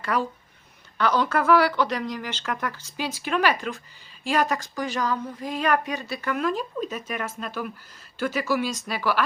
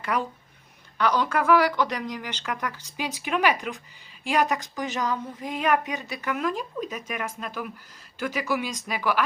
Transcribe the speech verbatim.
a on kawałek ode mnie mieszka, tak z pięć kilometrów. I ja tak spojrzałam, mówię, ja pierdykam, no nie pójdę teraz na tą, do tego mięsnego. A